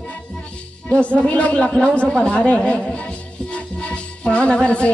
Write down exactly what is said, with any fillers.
जो सभी लोग लखनऊ से पधारे हैं, महानगर से।